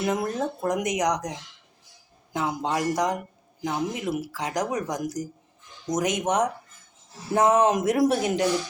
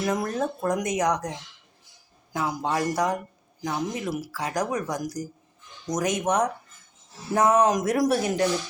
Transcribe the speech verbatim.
குணமுள்ள குழந்தையாக நாம் வாழ்ந்தால் நம்மிலும் கடவுள் வந்து உறைவார். நாம் விரும்புகின்றது